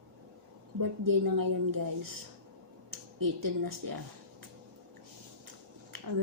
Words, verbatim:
Birthday na ngayon guys. eighteen na siya.